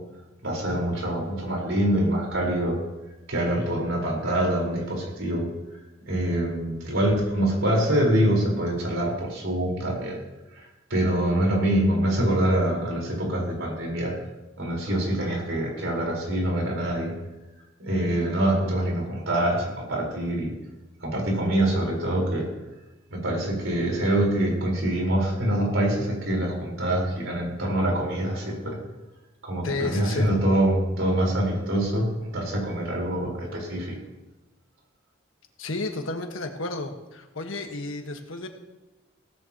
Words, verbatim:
va a ser mucho, mucho más lindo y más cálido que hagan por una pantalla, un dispositivo. Eh, igual como se puede hacer, digo, se puede charlar por Zoom también, pero no es lo mismo. Me hace acordar a, a las épocas de pandemia, donde sí o sí tenías que, que hablar así y no ver a nadie. Eh, no, es mucho más lindo juntarse, compartir y compartir comida sobre todo, que me parece que es algo que coincidimos en los dos países, es que las juntadas giran en torno a la comida siempre. Como que Sí, sí, termina sí. siendo todo, todo más amistoso, juntarse a comer algo específico. Sí, totalmente de acuerdo. Oye, y después de